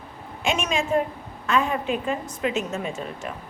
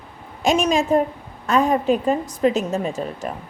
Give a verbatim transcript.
Any method, I have taken splitting the middle term.